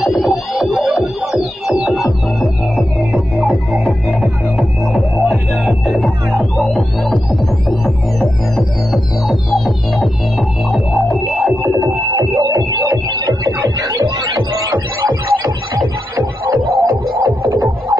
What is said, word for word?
(no speech)